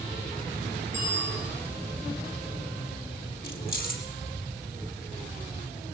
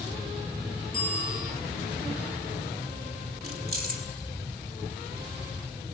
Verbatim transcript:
(no speech)